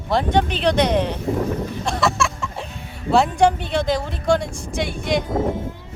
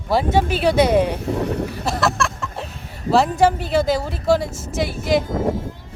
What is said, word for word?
완전 비교돼. 완전 비교돼. 우리 거는 진짜 이제